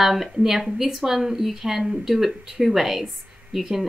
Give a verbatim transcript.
Um, now for this one, you can do it two ways. You can